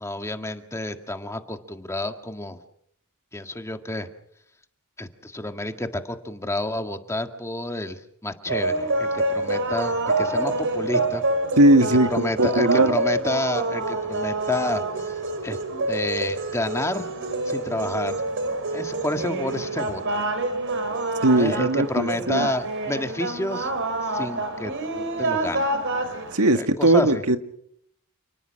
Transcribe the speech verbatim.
Obviamente estamos acostumbrados, como pienso yo que este, Sudamérica está acostumbrado a votar por el más chévere, el que prometa, el que sea más populista, sí, el, sí, que prometa, el que prometa, el que prometa este, ganar sin trabajar. Es, por ese, por ese se vota. Sí, el, el que prometa sí. beneficios sin que te los ganes. Sí, es que todo lo que